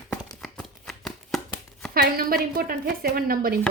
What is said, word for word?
five number important है, seven number important